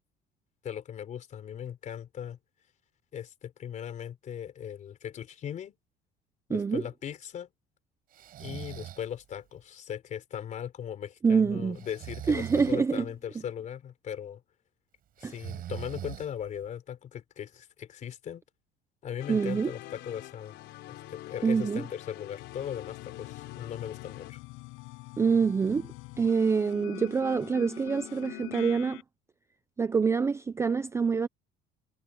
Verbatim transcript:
de lo que me gusta. A mí me encanta, este, primeramente el fettuccine, después Ujú. la pizza y después los tacos. Sé que está mal como Mm. mexicano decir que los tacos están en tercer lugar, pero sí, tomando en cuenta la variedad de tacos que, que ex- existen, a mí me Ujú, encantan los tacos de asada. Este, e- ese está ujú, en tercer lugar. Todos los demás tacos no me gustan mucho. ujú. Em, yo he probado, claro, es que yo al ser vegetariana, la comida mexicana está muy basada